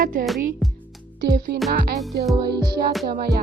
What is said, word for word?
dari Devina Edelweisya Damayana.